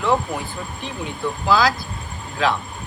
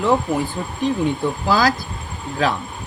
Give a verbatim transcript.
পঁয়ষট্টি গুণিত পাঁচ গ্রাম।